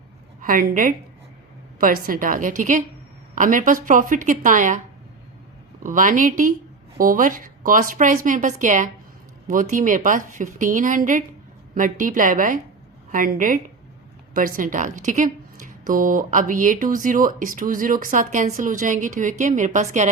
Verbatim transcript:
Hundred percent आ गया। ठीक है, अब मेरे पास प्रॉफिट कितना आया, one eighty over cost price मेरे पास क्या है, वो थी मेरे पास fifteen hundred multiply by hundred percent आ गई। ठीक है, तो अब ये टू जीरो इस टू जीरो के साथ कैंसिल हो जाएंगे। ठीक है, मेरे पास क्या